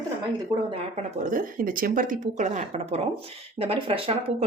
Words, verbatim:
நம்ம இது கூட வந்து ஆட் பண்ண போகிறது இந்த செம்பருத்தி பூக்களை தான் ஆட் பண்ண போகிறோம். இந்த மாதிரி ஃப்ரெஷ்ஷான பூக்கள்